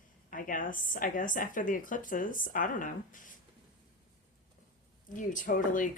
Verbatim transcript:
I guess, I guess after the eclipses, I don't know. You totally